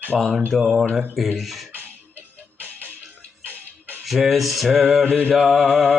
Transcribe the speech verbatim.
Pandora is just thirty dollars.